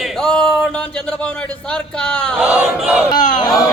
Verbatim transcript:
Down down Chandrababu Naidu Sarkar.